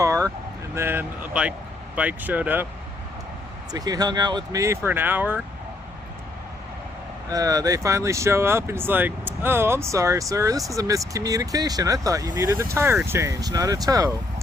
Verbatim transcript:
car, and then a bike bike showed up. So he hung out with me for an hour. Uh, they finally show up and he's like, "Oh, I'm sorry, sir. This is a miscommunication. I thought you needed a tire change, not a tow."